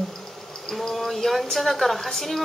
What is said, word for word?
もうやんちゃだから走り